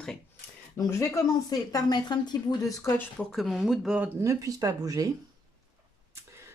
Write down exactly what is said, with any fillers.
montrer. Donc je vais commencer par mettre un petit bout de scotch pour que mon mood board ne puisse pas bouger.